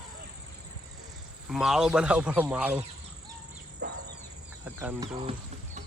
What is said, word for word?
માળો બનાવો પડે માળો કાકાન તો